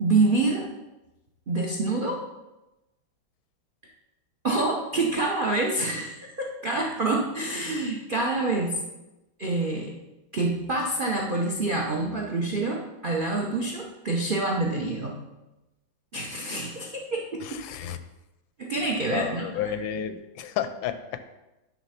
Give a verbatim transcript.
vivir desnudo o que cada vez, cada, perdón, cada vez eh, que pasa la policía o un patrullero al lado tuyo, te llevan detenido. Tiene que ver, ¿no?